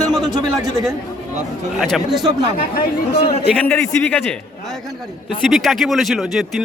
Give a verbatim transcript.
মতন ছবি লাগছে দেখে। আচ্ছা, এখানকারই সিভিক আছে? তো সিভিক কাকে বলেছিল যে তিন